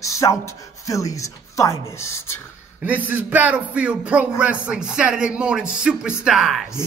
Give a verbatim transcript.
South Philly's finest. And this is Battlefield Pro Wrestling Saturday Morning Superstars.